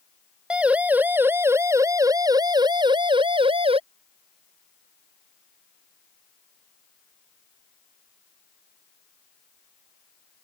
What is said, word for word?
(no speech)